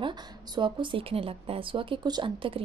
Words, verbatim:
स्वयं को सीखने लगता है। स्व के कुछ अंतःक्रिया